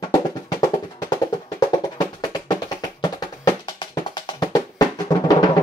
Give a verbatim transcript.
(no speech)